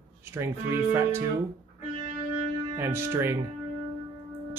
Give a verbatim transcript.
string three, fret two, and string